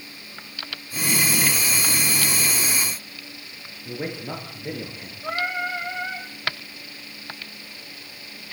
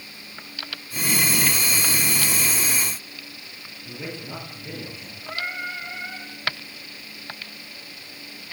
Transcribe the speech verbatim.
You wait, not video.